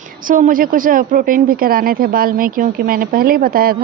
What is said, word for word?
सो मुझे कुछ प्रोटीन भी कराने थे बाल में, क्योंकि मैंने पहले ही बताया था